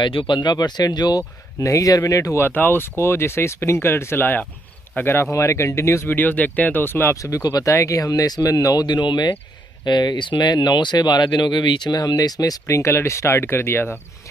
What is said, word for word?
जो पंद्रह परसेंट जो नहीं जर्मिनेट हुआ था उसको जैसे ही स्प्रिंग कलर चलाया, अगर आप हमारे कंटिन्यूस वीडियोस देखते हैं तो उसमें आप सभी को पता है कि हमने इसमें नौ दिनों में इसमें नौ से बारह दिनों के बीच में हमने इसमें स्प्रिंग कलर स्टार्ट कर दिया था।